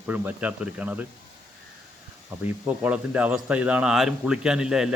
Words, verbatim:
ഇപ്പോഴും വറ്റാത്തൊരു കിണർ. അപ്പോൾ ഇപ്പോൾ കുളത്തിൻ്റെ അവസ്ഥ ഇതാണ്. ആരും കുളിക്കാനില്ല. എല്ലാ